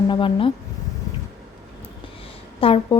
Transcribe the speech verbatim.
রান্নাবান্না। তারপর